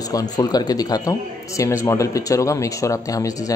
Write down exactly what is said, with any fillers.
इसको अनफोल्ड करके दिखाता हूँ। सेम एज मॉडल पिक्चर होगा। मेक श्योर आप यहाँ इस डिज़ाइन